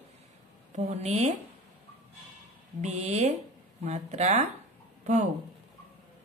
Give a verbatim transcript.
ભને બે માત્રા ભવ.